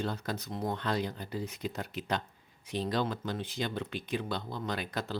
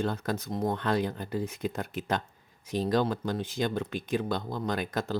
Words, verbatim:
menjelaskan semua hal yang ada di sekitar kita, sehingga umat manusia berpikir bahwa mereka telah